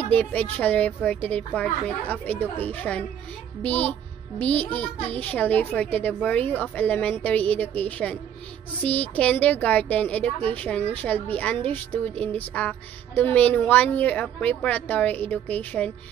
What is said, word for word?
DepEd shall refer to the Department of Education. B. B E E shall refer to the Bureau of Elementary Education. C. Kindergarten education shall be understood in this act to mean one year of preparatory education